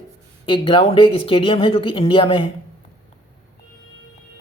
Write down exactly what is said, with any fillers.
एक ग्राउंड है, एक स्टेडियम है जो कि इंडिया में है।